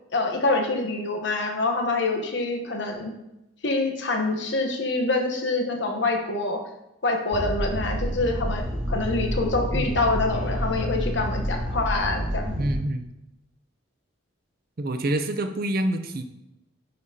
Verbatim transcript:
呃一个人去旅游嘛，然后他们还有去可能去尝试去认识那种外国外国的人啊，就是他们可能旅途中遇到的那种人，他们也会去跟他们讲话啊，这样。嗯嗯，我觉得是个不一样的体